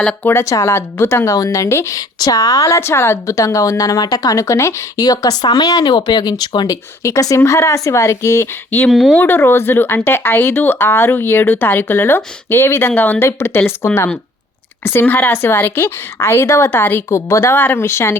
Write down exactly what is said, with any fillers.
వాళ్ళకు కూడా చాలా అద్భుతంగా ఉందండి, చాలా చాలా అద్భుతంగా ఉందన్నమాట. కనుకనే ఈ యొక్క సమయాన్ని ఉపయోగించుకోండి. ఇక సింహరాశి వారికి ఈ మూడు రోజులు అంటే ఐదు ఆరు ఏడు తారీఖులలో ఏ విధంగా ఉందో ఇప్పుడు తెలుసుకుందాము. సింహరాశి వారికి ఐదవ తారీఖు బుధవారం విషయానికి